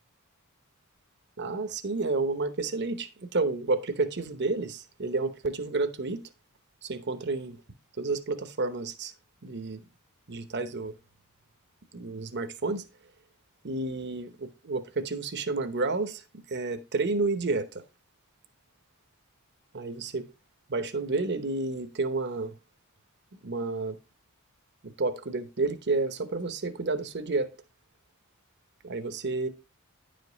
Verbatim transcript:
Ah, sim, é uma marca excelente. Então, o aplicativo deles, ele é um aplicativo gratuito. Você encontra em todas as plataformas de, digitais do, dos smartphones. E o, o aplicativo se chama Growth, é, Treino e Dieta. Aí você, baixando ele, ele tem uma, uma, um tópico dentro dele que é só para você cuidar da sua dieta. Aí você